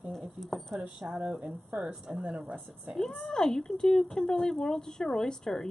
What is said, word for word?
If you could put a shadow in first and then a russet sands. Yeah, you can do Kimberly World is your oyster.